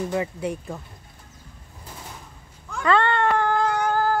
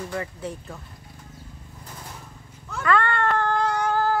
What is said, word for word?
birthday ko.